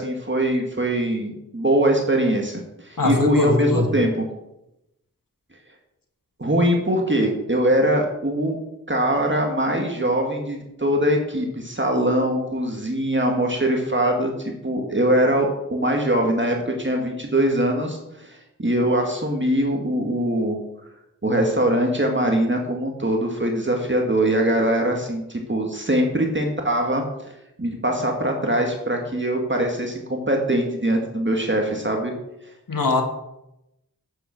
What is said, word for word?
e foi, foi boa a experiência. Ah, E foi ruim ao boa, foi mesmo boa. tempo. Ruim porque eu era o cara mais jovem de toda a equipe, salão, cozinha, almoxerifado, tipo, eu era o mais jovem. Na época eu tinha vinte e dois anos e eu assumi o, o, o restaurante e a marina como um todo, foi desafiador. E a galera, assim, tipo, sempre tentava me passar para trás para que eu parecesse competente diante do meu chefe, sabe? Nó.